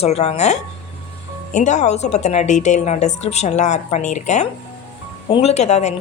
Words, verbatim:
சொல்கிறாங்க. இந்த ஹவுஸை பற்றின டீட்டெயில் நான் டிஸ்கிரிப்ஷனில் ஆட் பண்ணியிருக்கேன். உங்களுக்கு ஏதாவது